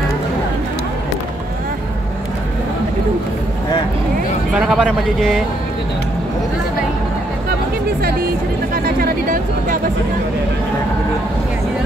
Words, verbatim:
Ya. Gimana kabarnya Mbak Jiji? Kak, mungkin bisa diceritakan acara di dalam seperti apa sih, Kak?